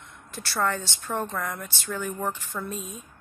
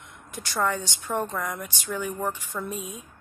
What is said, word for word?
to try this program. It's really worked for me.